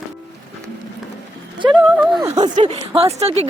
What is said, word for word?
चलो hostel hostel की